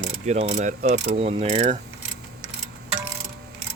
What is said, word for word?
We'll get on that upper one there.